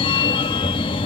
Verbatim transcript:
(no speech)